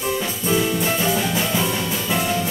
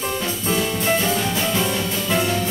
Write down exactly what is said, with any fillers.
(no speech)